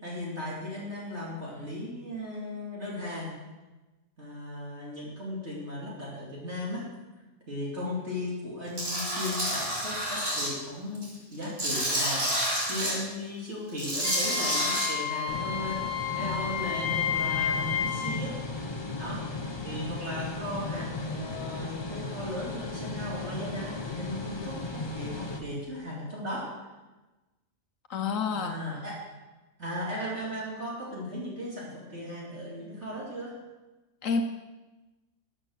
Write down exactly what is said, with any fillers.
À, hiện tại thì anh đang làm quản lý đơn hàng à, những công trình mà lắp đặt ở Việt Nam á, thì công ty của anh chuyên sản xuất các hệ thống giá trị hàng. Như anh đi siêu thị anh thấy là những kệ hàng trong Eo này hoặc là xi đó, thì hoặc là kho hàng cái kho lớn ở Sân Cao hoặc là Gia thì anh cung cấp hệ thống để chứa hàng trong đó. À. À, à em, em em có có từng thấy những cái sản phẩm kệ hàng ở những kho đó chưa? Em